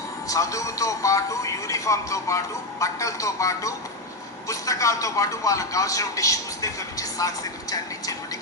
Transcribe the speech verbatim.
చదువుతో పాటు యూనిఫామ్తో పాటు బట్టలతో పాటు పుస్తకాలతో పాటు వాళ్ళకి కావాల్సినటువంటి షూస్ దగ్గర నుంచి సాక్స్ దగ్గర నుంచి అన్ని ఇచ్చేటువంటి